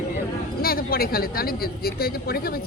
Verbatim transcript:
না, এটা পরে খেলে, তাহলে যেতে হয়েছে পরে খাবে।